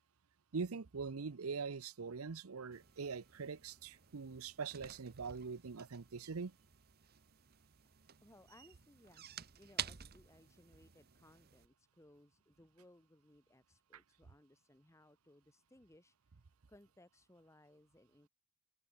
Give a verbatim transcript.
Do you think we'll need A I historians or A I critics to, who specialize in evaluating authenticity? Well, honestly, yes. You know, as A I generated content grows, the world will need experts who understand how to distinguish, contextualize, and